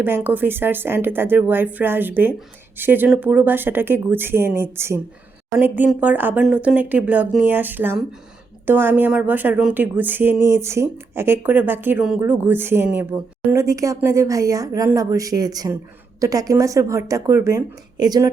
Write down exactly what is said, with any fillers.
Bank officers and তাদের ওয়াইফরা আসবে, সেজন্য পুরো বাসাটাকে গুছিয়ে নিচ্ছি। অনেক দিন পর আবার নতুন একটি ব্লগ নিয়ে আসলাম। তো আমি আমার বসার রুমটি গুছিয়ে নিয়েছি, এক এক করে বাকি রুমগুলো গুছিয়ে নেব। অন্যদিকে আপনাদের ভাইয়া রান্না বসিয়েছেন, তো টাকি মাছের ভর্তা করবে, এজন্য